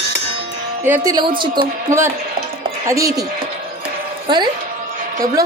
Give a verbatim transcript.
இதை எடுத்து இல்லை ஊற்றிச்சிக்கோ. இங்கே பார் அதீதி பாரு எவ்வளோ